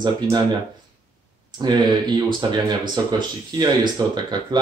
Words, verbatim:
zapinania i ustawiania wysokości kija. Jest to taka